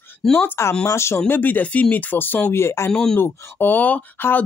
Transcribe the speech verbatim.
not her mansion. Maybe they fit meet for somewhere, I don't know, or how